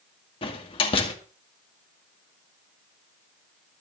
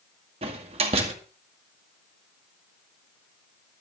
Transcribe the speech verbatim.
(no speech)